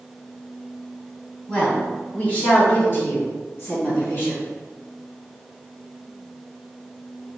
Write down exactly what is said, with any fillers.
"Well, we shall give it to you," said Mother Fisher.